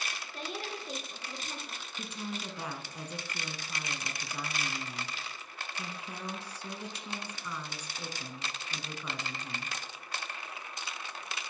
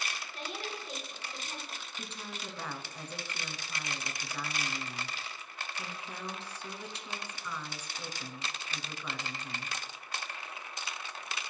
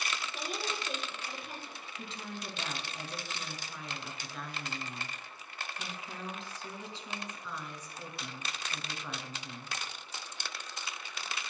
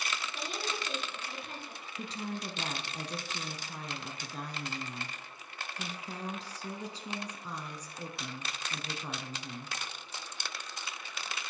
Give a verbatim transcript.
He turned about as if to inquire of the dying man, and found Sir Latour's eyes open and regarding him.